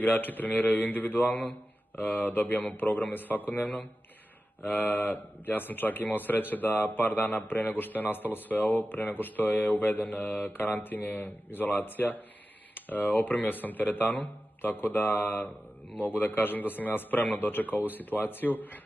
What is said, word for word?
Igrači treniraju individualno, dobijamo programe svakodnevno. Ja sam čak imao sreće da par dana pre nego što je nastalo sve ovo, pre nego što je uveden karantin i izolacija, opremio sam teretanu, tako da mogu da kažem da sam ja spremno dočekao ovu situaciju.